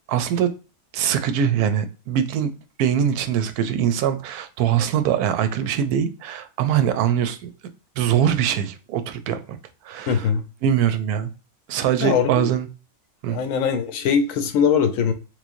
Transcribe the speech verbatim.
Aslında sıkıcı yani bildiğin beynin içinde sıkıcı. İnsan doğasına da yani aykırı bir şey değil. Ama hani anlıyorsun zor bir şey oturup yapmak. Hı hı. Bilmiyorum ya. Ya Sadece orada bazen hı, aynen aynen şey kısmında var atıyorum.